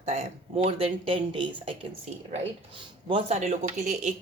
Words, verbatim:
है, more than ten days I can see, right? बहुत सारे लोगों के लिए एक